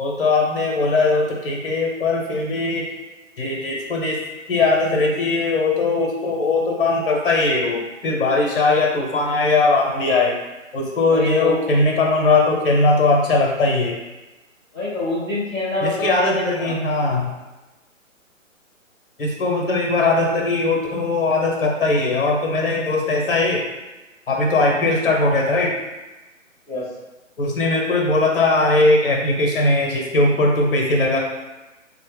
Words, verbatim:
वो तो आपने बोला वो तो ठीक है, पर फिर भी जि- जिसको जिसकी आदत रहती है वो तो उसको वो तो काम करता ही है। वो फिर बारिश आए या तूफान आए या आंधी आए, उसको ये वो खेलने का मन रहा तो खेलना तो अच्छा लगता ही है। वही तो उस दिन खेलना जिसकी मतलब आदत कितने लगी, हाँ, जिसको मतलब एक बार आदत लगी वो तो वो आदत करता ही है। और तो मेरा एक दोस्त ऐसा है, अभी तो आईपीएल स्टार्ट हो गया था राइट, यस। उसने मेरे को बोला था अरे एक एप्लीकेशन है जिसके ऊपर तू पैसे लगा